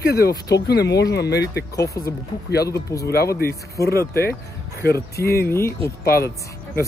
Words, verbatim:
Къде в Токио не може да намерите кофа за боклук, която да позволява да изхвърляте хартиени отпадъци.